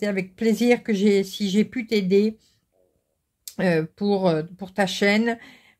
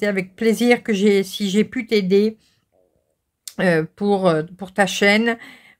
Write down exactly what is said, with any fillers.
c'est avec plaisir que j'ai, si j'ai pu t'aider euh, pour, pour ta chaîne.